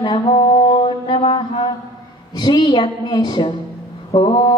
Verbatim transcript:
नमो नमः श्री यज्ञेश। ओम